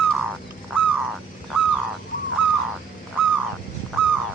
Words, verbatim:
(no speech)